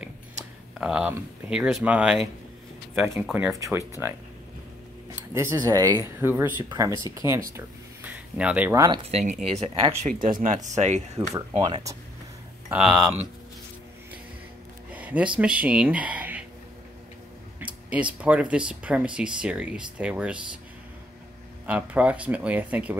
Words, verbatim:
Um, here is my vacuum cleaner of choice tonight. This is a Hoover Supremacy canister. Now the ironic thing is it actually does not say Hoover on it. Um, this machine is part of the Supremacy series. There was approximately, I think it